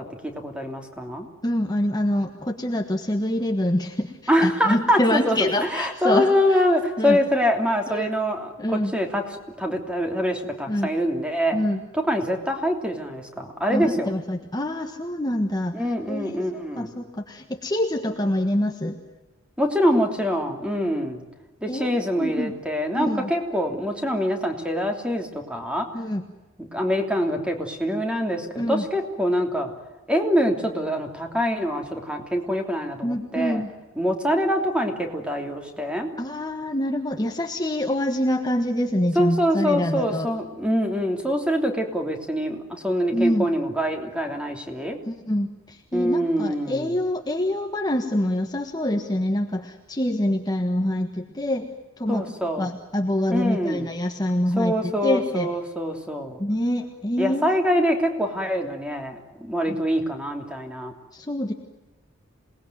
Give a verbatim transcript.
って聞いたことありますか？うん、あり、あの、こっちだとセブンイレブンってあ言ってそうそうそう。ますけど、そう、そうそうそう。それ、うん、それ、まあ、それの、こっちうん、でたく食べ、食べ、食べる人がたくさんいうん、るんで、うん。とかに絶対入ってるじゃないですか。あれあ、ですよ。入ってます、入ってああ、そうなんだ。うんうえー、んうそっか、そん。っか。え、チーズとかも入れます？もちろんもちろん。うん。で、チーズも入れうん、て、なんかうん、結構、もちろん皆さんチェダーチーズとか、うん、アメリカンが結構主流なんですけど、私うん、結構なんか、塩分ちょっとあの高いのはちょっとか健康に良くないなと思っうん、うて、ん。モッツァレラとかに結構代用して、ああ、なるほど。優しいお味な感じですね。じゃあ、そうそうモッツァレそうそうそラだと。う、うんうん、そうすると結構別にそんなに健康にうん、も害、害がないし、うん。うえ、なんか栄ん、養、栄養バランスも良さそうですよね。なんかチーズみたいのも入ってて、トマそうトとそかアボカう、うドみたいなん。野菜も入ってそうそうてって。そうそうそねえ、えう。野ー菜がね、結構入るのね、割といいかな、みたいな。そうで